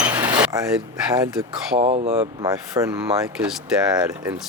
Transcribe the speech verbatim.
I had to call up my friend Micah's dad and